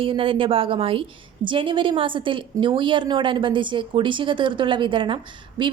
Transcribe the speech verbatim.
ചെയ്യുന്നതിൻ്റെ ഭാഗമായി ജനുവരി മാസത്തിൽ ന്യൂ ഇയറിനോടനുബന്ധിച്ച് കുടിശ്ശിക തീർത്തുള്ള വിതരണം